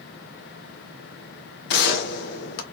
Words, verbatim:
(no speech)